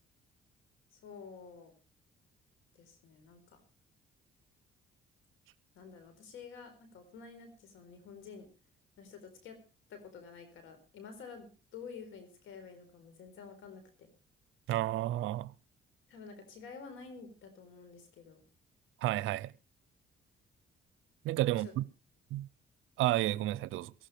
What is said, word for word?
そうですね。なんかなんだろう、私がなんか大人になってその日本人の人と付き合ったことがないから、今更どういうふうに付き合えばいいのかも全然分かんなくて、あ多分なんか違いはないんだと思うんですけど、あ、はいはい。なんかでも、どうしよう。ああ、いえ、ごめんなさい、どうぞ。